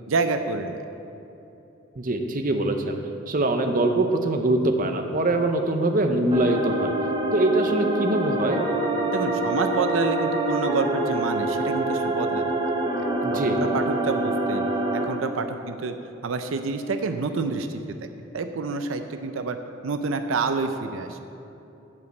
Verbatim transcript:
জায়গা করে নেয়। জি, ঠিকই বলেছেন। আসলে অনেক গল্প প্রথম এ গুরুত্ব পায় না। পরে আবার নতুনভাবে মূল্যায়িত হয়। তো এটা আসলে কিভাবে হয়? দেখুন সমাজ বদলালে কিন্তু পুরোনো গল্পের যে মানে সেটা কিন্তু আসলে বদলাতে পারে। জি। তখনকার পাঠক যা বুঝতেন, এখনকার পাঠক কিন্তু আবার সেই জিনিসটাকে নতুন দৃষ্টিতে দেখে। তাই পুরোনো সাহিত্য কিন্তু আবার নতুন একটা আলোয় ফিরে আসে।